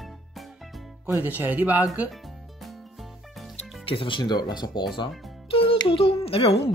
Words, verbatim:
Potete c'è Ladybug che sta facendo la sua posa. E abbiamo un